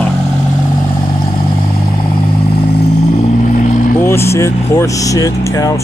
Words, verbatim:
Bullshit, horse shit, cow